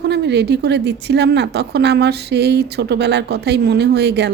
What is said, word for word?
যখন আমি রেডি করে দিচ্ছিলাম না, তখন আমার সেই ছোটোবেলার কথাই মনে হয়ে গেল।